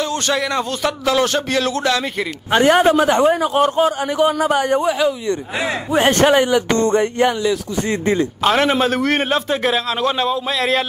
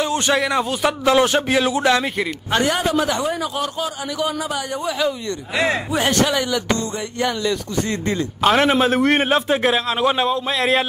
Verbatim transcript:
uu sheegay in afuusad daloosho biyo lagu dhaami karin aryaada madaxweyne qoorqoor anigoo nabaya wuxuu yiri wixii shalay la duugay yaan leesku sii dilin anana madaxweyne lafta garan anigoo naba uma eriyay